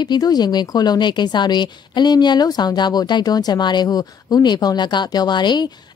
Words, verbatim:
ပြည်သူရင်ခွင်ခိုးလုံတဲ့ကိစ္စတွေအလင်းမြန်လှုပ်ဆောင်ကြဖို့တိုက်တွန်းချင်ပါတယ်ဟုဦးနေဖုံးလက်ကပြောပါတယ်